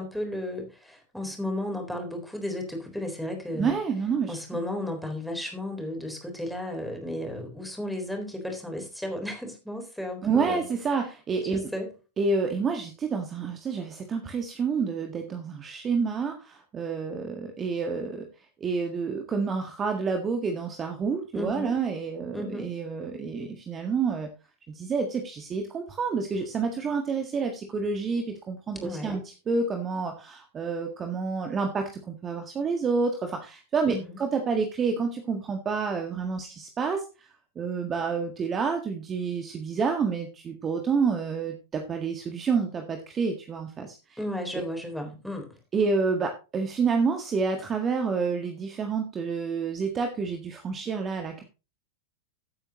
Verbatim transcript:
Un peu le en ce moment, on en parle beaucoup, désolée de te couper, mais c'est vrai Ouais, non, non, mais qu'en je ce moment, on en parle vachement de de ce côté-là, heu, mais heu, où sont les hommes qui veulent s'investir honnêtement? C'est un peu, Ouais, heu c'est ça et tu et sais? et heu et moi j'étais dans un tu sais, j'avais cette impression de d'être dans un schéma, heu et heu et de comme un rat de labo qui est dans sa roue, tu Mmh vois mh. là? Et heu Mmh mh. et heu et finalement, heu, je me disais tu sais, puis j'essayais de comprendre parce que j ça m'a toujours intéressée la psychologie, puis de comprendre aussi un Ouais. petit peu comment, heu, comment l'impact qu'on peut avoir sur les autres, enfin, tu vois? Mmh Mais quand mh. tu as pas les clés et quand tu comprends pas, heu, vraiment ce qui se passe, heu, bah, heu, tu es là, tu te dis: «C'est bizarre», mais tu pour autant, heu, tu as pas les solutions, tu as pas de clés, tu vois, en face Ouais, je et vois, je vois. Mmh. et heu, bah, heu, finalement, c'est à travers, heu, les différentes, heu, étapes que j'ai dû franchir là à la q